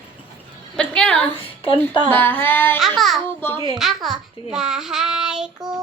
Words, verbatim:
Ba't gano'n? Kanta. Bahay Ako. Kubo. Sige. Ako. Sige. Bahay ko.